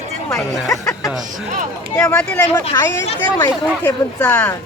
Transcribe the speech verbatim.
เชียงใหม่เนี่ยมาที่ไรมาขายเชียงใหม่กรุงเทพฯจ้า